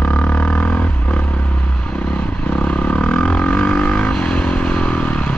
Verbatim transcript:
(no speech)